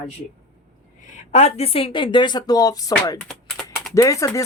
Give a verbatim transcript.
magic. At the same time, there's a Two of Swords. There's a